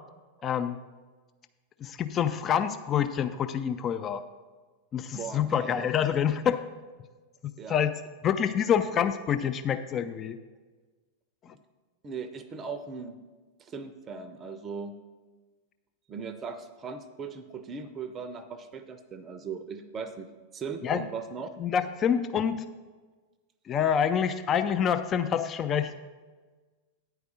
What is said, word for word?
Ähm, es gibt so ein Franzbrötchen-Proteinpulver. Und das ist Boah, super okay. geil da drin. Das ist ja. halt wirklich wie so ein Franzbrötchen schmeckt es irgendwie. Nee, ich bin auch ein Zimt-Fan. Also, wenn du jetzt sagst, Franzbrötchen, Proteinpulver, nach was schmeckt das denn? Also, ich weiß nicht. Zimt ja, und was noch? Nach Zimt und. Ja, eigentlich, eigentlich nur nach Zimt, hast du schon recht.